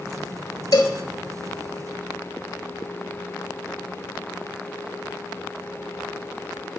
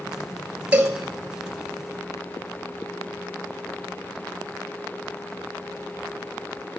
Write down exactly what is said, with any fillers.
(no speech)